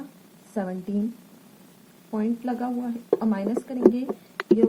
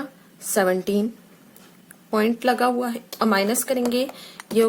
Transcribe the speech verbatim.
seventeen, point लगा हुआ है, अब माइनस करेंगे, ये